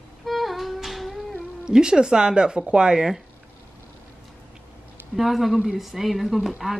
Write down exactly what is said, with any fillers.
You should have signed up for choir. No, it's not gonna be the same. It's gonna be